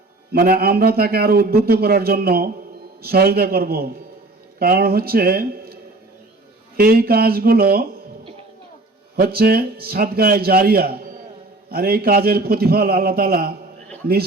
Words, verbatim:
মানে আমরা তাকে আরো উদ্বুদ্ধ করার জন্য সহযোগিতা করব। কারণ হচ্ছে এই কাজগুলো হচ্ছে সাদগায়ে জারিয়া, আর এই কাজের প্রতিফল আল্লাহ তাআলা